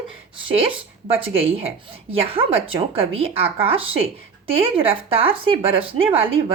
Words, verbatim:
शेष बच गई है। यहाँ बच्चों कवि आकाश से तेज रफ्तार से बरसने वाली